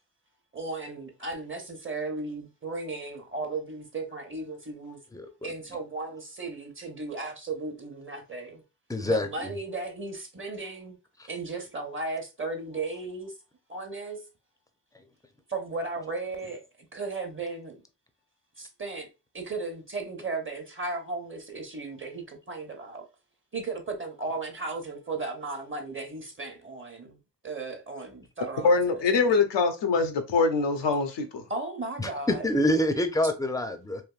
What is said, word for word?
on unnecessarily bringing all of these different agencies yeah, into one city to do absolutely nothing. Exactly. The money that he's spending in just the last thirty days on this, from what I read, could have been spent. It could have taken care of the entire homeless issue that he complained about. He could have put them all in housing for the amount of money that he spent on uh, on federal. It didn't really cost too much deporting those homeless people. Oh my God! It cost a lot, bro.